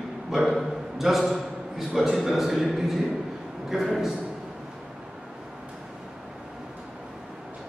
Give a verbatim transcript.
But just इसको अच्छी तरह से लिख लीजिए। Okay friends.